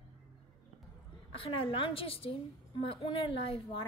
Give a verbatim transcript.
Ek gaan nou lunches doen om my onderlyf warm